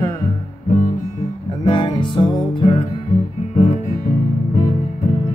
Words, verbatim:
And then he sold her.